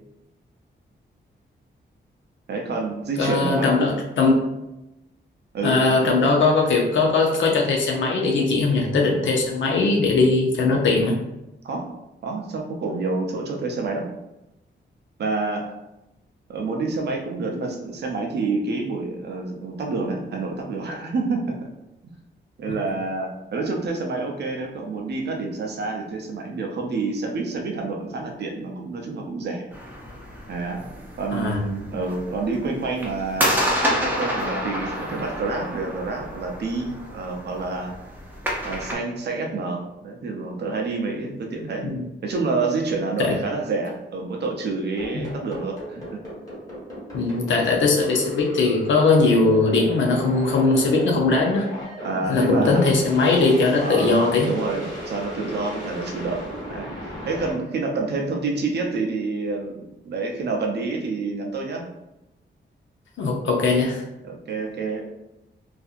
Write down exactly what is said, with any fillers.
Đấy, còn di chuyển Có trong đó trong ừ, ờ, trong đó có có kiểu có có có cho thuê xe máy để di chuyển không nhỉ? Tớ định thuê xe máy để đi cho nó tiện á. có có trong phố cổ nhiều chỗ cho thuê xe máy lắm. Và ờ, muốn đi xe máy cũng được, nhưng mà xe máy thì cái buổi ờ, tắc đường đấy, Hà Nội tắc đường. Nên là nói chung thuê xe máy ok, cậu muốn đi các điểm xa xa thì thuê xe máy được, không thì xe buýt xe buýt Hà Nội cũng khá là tiện, và cũng nói chung là cũng rẻ. À, còn À, ờ, còn đi quanh quanh mà thì có thể đặt Grab được, Grab hoặc là Đi, ờ, hoặc là ờ, xanh xanh ép em. Đấy, thì tớ hay đi mấy cái phương tiện đấy. Nói chung là di chuyển Hà Nội thì khá tại là rẻ ở mỗi tội trừ cái tắc đường thôi. ừ, tại tại tớ sợ đi xe buýt thì có, có nhiều điểm mà nó không không xe buýt nó không đến á. À Nên là nhưng cũng tính mà thuê xe máy đi cho nó tự do tí. đúng rồi, cho nó tự do cần chủ động. Đấy. Thế còn khi nào cần thêm thông tin chi tiết thì thì ờ, đấy, khi nào cần đi thì nhắn tôi nhé. O- ok nhé. Ok ok.